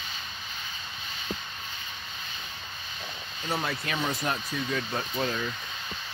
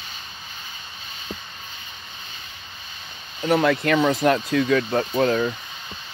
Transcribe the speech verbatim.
I know my camera's not too good, but whatever.